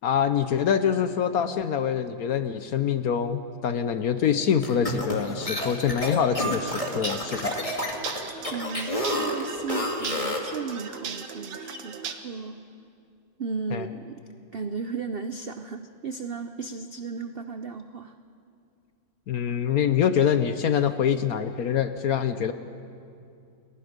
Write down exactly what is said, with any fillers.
啊，你觉得就是说到现在为止，你觉得你生命中到现在，你觉得最幸福的几个时刻，最美好的几个时刻是什么？嗯，哎，嗯，感觉有点难想啊，一时呢，一时之间没有办法量化。嗯，你你又觉得你现在的回忆起哪一个是让是让你觉得